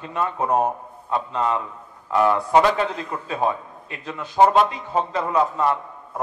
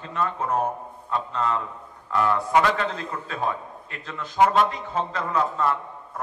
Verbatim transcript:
না কোনো আপনার সাদাকা যদি করতে হয় এর জন্য সর্বাধিক হকদার হলো আপনার